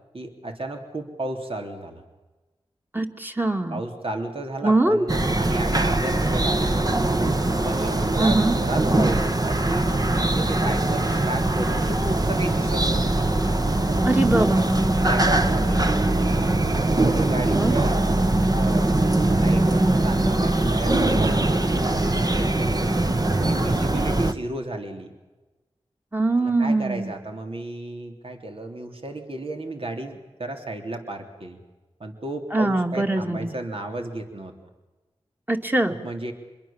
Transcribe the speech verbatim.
की अचानक खूप पाऊस चालू झाला. अच्छा. पाऊस चालू तर झाला मग? पण आम्ही आमच्या माझ्यासोबत आलो. पण इतका हां, हां. जोरात पाऊस होता की आमचे ते बॅग वगैरे बॅग करूनही पुढचं काही दिसत नव्हतं. अरे मग बाबा! आम्ही काय केलं आमची गाडी मग? थोडी अ, साइडवरती तारमारला बाहेर गेलो आणि आमची व्हिजिबिलिटी झिरो झालेली. म्हटलं काय करायचं हां. आता? मग मी काय केलं, मी हुशारी केली आणि मी गाडी जरा साइडला पार्क केली. पण तो पाऊस हां, काही बरं झालं. थांबायचं नावच घेत नव्हता. अच्छा. खूप म्हणजे